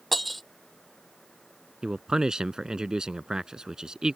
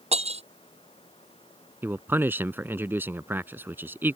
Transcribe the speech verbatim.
He will punish him for introducing a practice which is equal